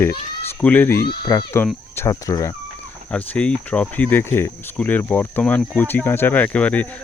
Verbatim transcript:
স্কুলেরই প্রাক্তন ছাত্ররা, আর সেই ট্রফি দেখে স্কুলের বর্তমান কচি কাঁচারা একেবারে